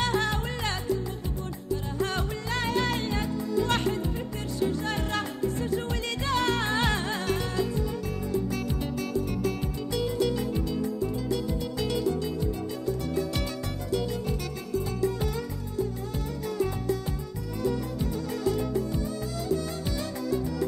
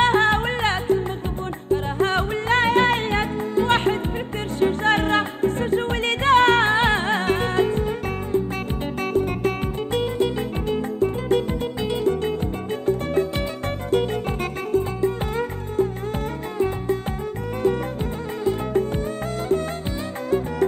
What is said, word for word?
(no speech)